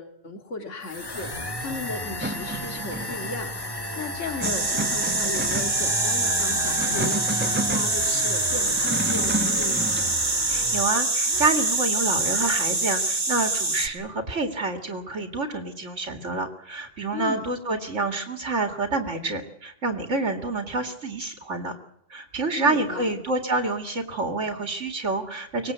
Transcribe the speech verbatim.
或者孩子，他们的饮食需求不一样。那这样的情况下，有没有简单的方法可以让大家都吃得健康又干净呢？有啊，家里如果有老人和孩子呀，那主食和配菜就可以多准备几种选择了。比如呢，多嗯，做几样蔬菜和蛋白质，让每个人都能挑自己喜欢的。平时啊，也可以明白。多交流一些口味和需求，那这